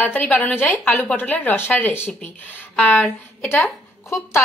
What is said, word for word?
তাড়াতাড়ি বানানো যায় আলু পটলের রসার রেসিপি। আর এটা খুব